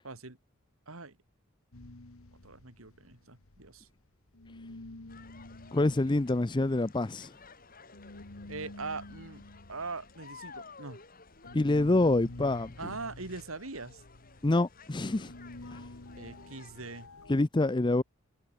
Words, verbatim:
Fácil. Ay. Otra vez me equivoqué en esta. Dios. ¿Cuál es el Día Internacional de la Paz? Eh, A, A veinticinco. No. Y le doy, papi. Ah, ¿y le sabías? No. equis de. ¿Qué lista elabora